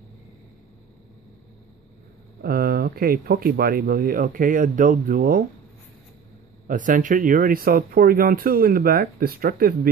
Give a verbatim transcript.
Uh, okay, Pokebody ability. Okay, Adult Duo. Eccentric. You already saw Porygon two in the back. Destructive Beam.